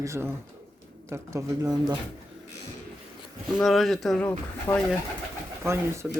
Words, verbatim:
Także tak to wygląda. Na razie ten rok fajnie, fajnie sobie